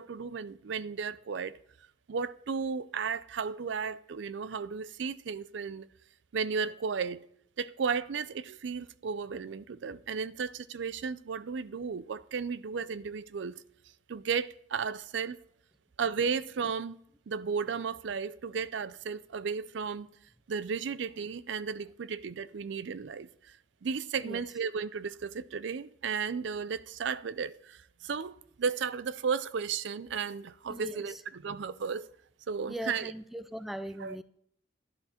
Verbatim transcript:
to do when when they're quiet, what to act, how to act, you know, how do you see things when when you're quiet. That quietness, it feels overwhelming to them. And in such situations, what do we do? What can we do as individuals to get ourselves away from the boredom of life, to get ourselves away from the rigidity and the liquidity that we need in life? These segments we Yes. are going to discuss it today, and uh, let's start with it. So let's start with the first question, and obviously let's Yes. welcome her first. So Yeah, hi. thank you for having me.